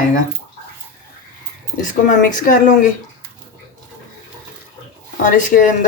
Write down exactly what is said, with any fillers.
आएगा। इसको मैं मिक्स कर लूँगी और इसके अंदर